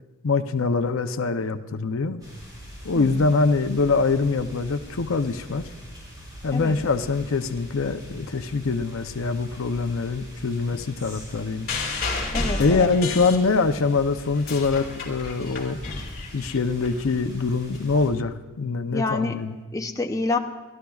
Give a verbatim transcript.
makinalara vesaire yaptırılıyor. O yüzden hani böyle ayrım yapılacak çok az iş var. Yani evet. Ben şahsen kesinlikle teşvik edilmesi, yani bu problemlerin çözülmesi taraftarıyım. Evet. E yani şu an ne aşamada sonuç olarak e, o iş yerindeki durum ne olacak? Ne, ne yani tahmin? işte ilan